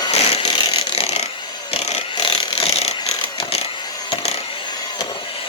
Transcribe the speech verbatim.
(no speech)